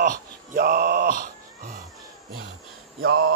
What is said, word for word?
やーやー